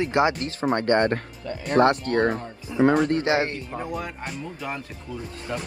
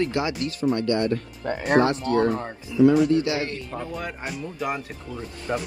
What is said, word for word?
I got these for my dad last year. Remember these, Dad? You know what? I moved on to cooler stuff.